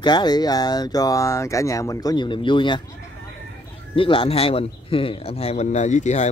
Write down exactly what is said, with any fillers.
cá để uh, cho cả nhà mình có nhiều niềm vui nha, nhất là anh hai mình anh hai mình uh, với chị hai